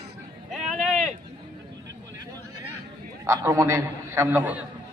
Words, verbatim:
আক্রমণে শ্যামনগর।